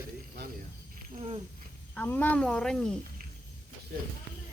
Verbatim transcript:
അമ്മ മുറഞ്ഞി